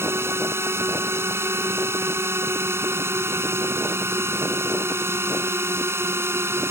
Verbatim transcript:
(no speech)